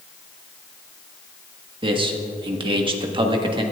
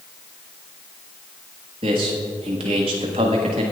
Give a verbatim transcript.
This engaged the public attention.